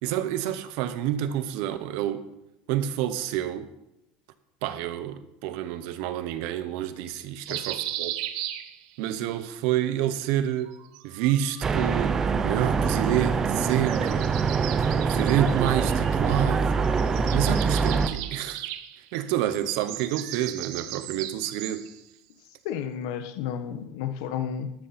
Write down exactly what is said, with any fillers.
E, sabe, e sabes que faz muita confusão? Ele, quando faleceu, pá, eu, porra, não desejo mal a ninguém, longe disso, isto é só futebol. Mas ele foi, ele ser visto como o melhor presidente de sempre, o presidente mais titular. Mas sabe que é que toda a gente sabe o que é que ele fez, não é? Não é propriamente um segredo. Sim, mas não, não foram